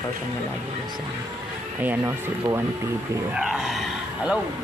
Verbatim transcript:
Pag malagi siya. Ayan o, si Buwan T V. Hello!